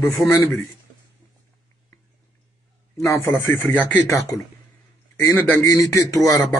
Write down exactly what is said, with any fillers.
before many biri na fala fe friya ke takolo e ina dangini te trois